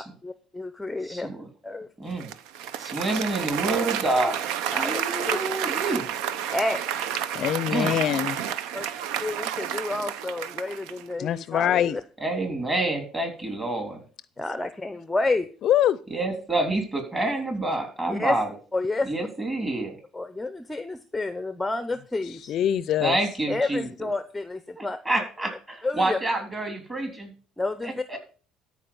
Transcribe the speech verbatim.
Who created heaven and earth. Mm. Swimming in the Word of God. Hey. Amen. We should do also greater than that. That's right. Amen. Thank you, Lord. God, I can't wait. Woo. Yes, sir. He's preparing the body. Our yes. body. Oh, yes. Yes, He is. For unity in the spirit and the bond of peace. Jesus. Thank you, Every Jesus. Every joint fitly supplied. Watch out, girl. You preaching. No defense.